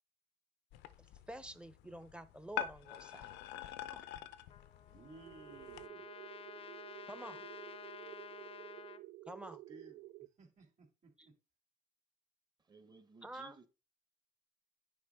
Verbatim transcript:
Especially if you don't got the Lord on your side. Come on. Come on. Hey, when, when huh? Jesus